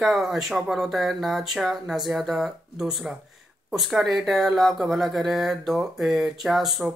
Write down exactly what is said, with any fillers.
का शॉप पर होता है, ना अच्छा ना ज़्यादा। दूसरा उसका रेट है, अल्लाह आपका भला करे, दो चार सौ